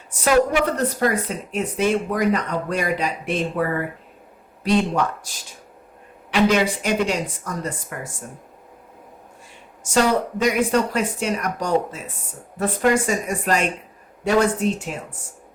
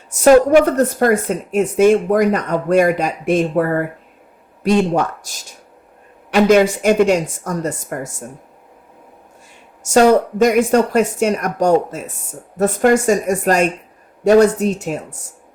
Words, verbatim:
So whoever this person is, they were not aware that they were being watched. And there's evidence on this person. So there is no question about this. This person is like, there was details.